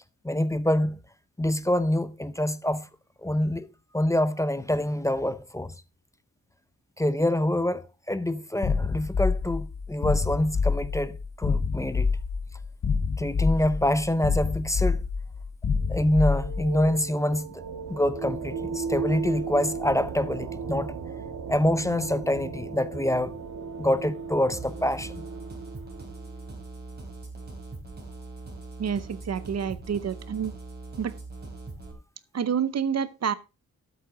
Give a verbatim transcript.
Many people discover new interests of only only after entering the workforce. Career, however, are different, difficult to reverse once committed to made it. Treating a passion as a fixed igno- ignorance humans growth completely. Stability requires adaptability, not emotional certainty that we have got it towards the passion. Yes, exactly. I agree that. And but I don't think that pa-